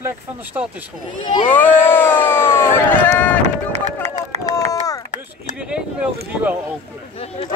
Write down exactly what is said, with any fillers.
plek van de stad is geworden. Yeah! Wow! Yeah, daar doen we het allemaal voor! Dus iedereen wilde die wel openen.